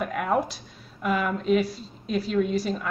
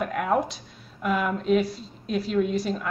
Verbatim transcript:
out. Um, if if you were using